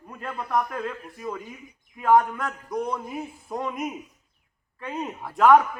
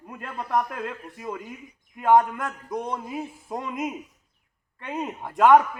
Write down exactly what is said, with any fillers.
मुझे बताते हुए खुशी हो रही कि आज मैं दो नहीं सौ नहीं कई हजार